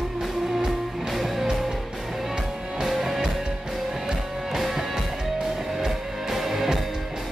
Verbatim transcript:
(no speech)